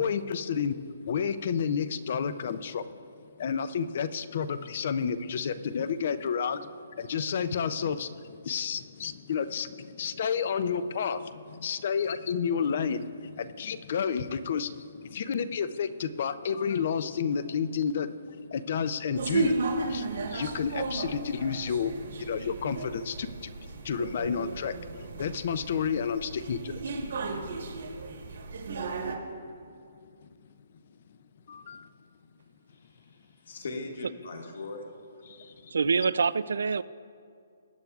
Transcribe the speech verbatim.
more interested in where can the next dollar come from. And I think that's probably something that we just have to navigate around and just say to ourselves, you know, stay on your path, stay in your lane and keep going, because if you're going to be affected by every last thing that LinkedIn did, does and do, you can absolutely lose your, you know, your confidence to, to, to remain on track. That's my story and I'm sticking to it. Sage advice, Roy. So do we have a topic today?